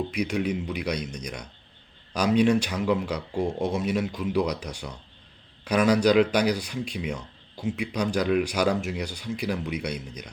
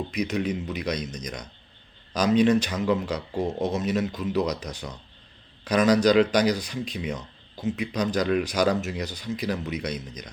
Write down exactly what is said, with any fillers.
높이 들린 무리가 있느니라. 암리는 장검 같고 어검리는 군도 같아서 가난한 자를 땅에서 삼키며 궁핍한 자를 사람 중에서 삼키는 무리가 있느니라.